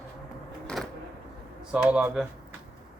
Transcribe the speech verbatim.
Sağ ol abi.